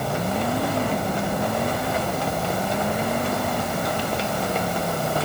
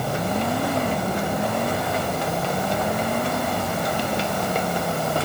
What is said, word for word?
(no speech)